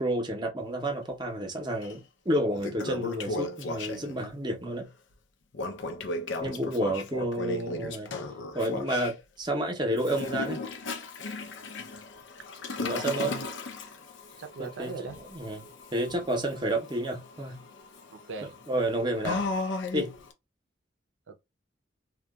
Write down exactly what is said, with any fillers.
Pro chỉ đặt bóng ra phát là Pogba có thể sẵn sàng đưa vào người tới chân người sút dứt bàn điểm luôn đấy. Nhiệm vụ của Pro rồi, nhưng mà sao mãi chả thấy đội ông ra đấy. Vào sân thôi. Chắc là thế rồi đấy. Ừ. Thế chắc vào sân khởi động tí nhỉ. Ok. Rồi nó game rồi đấy. Đi.